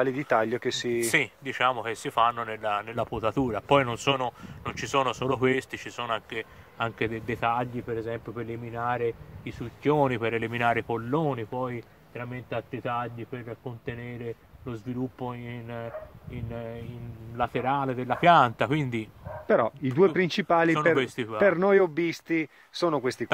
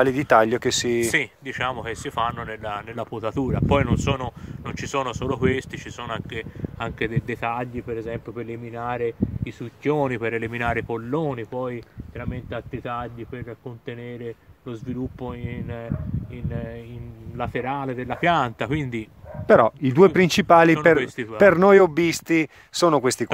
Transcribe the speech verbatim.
di taglio che si... Sì, diciamo che si fanno nella, nella potatura. Poi non, sono, non ci sono solo questi, ci sono anche, anche dei dettagli, per esempio per eliminare i succhioni, per eliminare i polloni, poi chiaramente altri tagli per contenere lo sviluppo in, in, in laterale della pianta, quindi... Però i due principali per, per noi hobbisti sono questi qua.